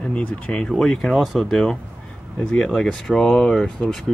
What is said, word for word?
It needs a change. But what you can also do is get like a straw or a little screw